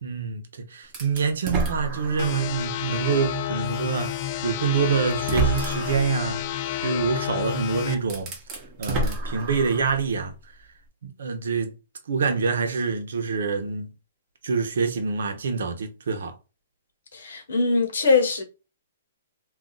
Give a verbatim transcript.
嗯，对，你年轻的话就认为你能够怎么说呢？有更多的学习时间呀，就有少了很多那种呃平辈的压力呀。呃，对，我感觉还是就是就是学习的话，尽早就最好。嗯，确实。